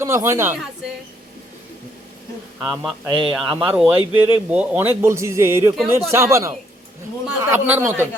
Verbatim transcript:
তোমার হয় না আমার আমার ওয়াইফের অনেক বলছি যে এইরকমের চা বানাও আপনার মতন।